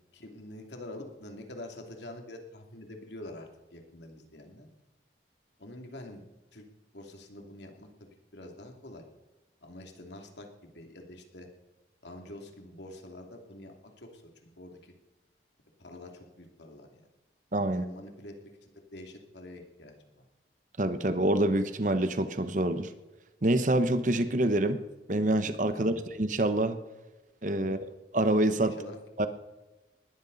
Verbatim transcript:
Kim ne kadar alıp da ne kadar satacağını bile tahmin edebiliyorlar artık yakından izleyenler. Onun gibi hani Türk borsasında bunu yapmak tabii ki biraz daha kolay. Ama işte Nasdaq gibi ya da işte Dow Jones gibi borsalarda bunu yapmak çok zor. Çünkü oradaki paralar çok büyük paralar yani. Onu Aynen. manipüle etmek için de dehşet paraya ihtiyacım var. Tabii tabii. Orada büyük ihtimalle çok çok zordur. Neyse abi çok teşekkür ederim. Benim yanlış arkadaş da inşallah e, arabayı sattı. İnşallah